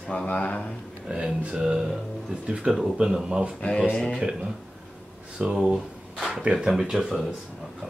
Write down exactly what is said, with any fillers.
And uh, it's difficult to open the mouth because of the cat. No? So I take a temperature first.